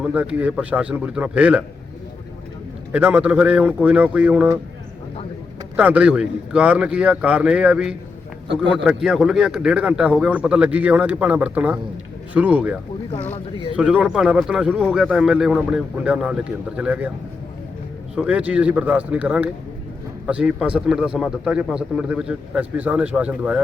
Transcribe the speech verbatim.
ਸਮਝਦਾ ਕਿ ਇਹ ਪ੍ਰਸ਼ਾਸਨ ਬੁਰੀ ਤਰ੍ਹਾਂ ਫੇਲ ਹੈ। ਇਹਦਾ ਮਤਲਬ ਫਿਰ ਇਹ ਹੁਣ ਕੋਈ ਨਾ ਕੋਈ ਹੁਣ ਧਾਂਦਲੀ ਹੋਏਗੀ। ਕਾਰਨ ਕੀ ਆ? ਕਾਰਨ ਇਹ ਆ ਵੀ ਕਿਉਂਕਿ ਹੁਣ ਟਰੱਕੀਆਂ ਖੁੱਲ੍ਹ ਗਈਆਂ, ਇੱਕ ਡੇਢ ਘੰਟਾ ਹੋ ਗਿਆ, ਹੁਣ ਪਤਾ ਲੱਗੀ ਗਿਆ ਹੋਣਾ ਕਿ ਭਾਣਾ ਵਰਤਣਾ ਸ਼ੁਰੂ ਹੋ ਗਿਆ। ਸੋ ਜਦੋਂ ਹੁਣ ਭਾਣਾ ਵਰਤਣਾ ਸ਼ੁਰੂ ਹੋ ਗਿਆ ਤਾਂ ਐਮ ਐਲ ਏ ਹੁਣ ਆਪਣੇ ਗੁੰਡਿਆਂ ਨਾਲ ਲੈ ਕੇ ਅੰਦਰ ਚਲਿਆ ਗਿਆ। ਸੋ ਇਹ ਚੀਜ਼ ਅਸੀਂ ਬਰਦਾਸ਼ਤ ਨਹੀਂ ਕਰਾਂਗੇ। ਅਸੀਂ ਪੰਜ ਸੱਤ ਮਿੰਟ ਦਾ ਸਮਾਂ ਦਿੱਤਾ ਕਿ ਪੰਜ ਸੱਤ ਮਿੰਟ ਦੇ ਵਿੱਚ ਐਸ ਪੀ ਸਾਹਿਬ ਨੇ ਆਸ਼ਵਾਸਨ ਦਿਵਾਇਆ